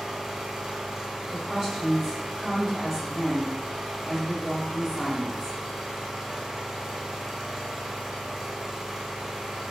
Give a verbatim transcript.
The questions come to us then as we walk in silence.